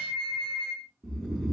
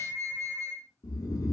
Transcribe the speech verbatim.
(no speech)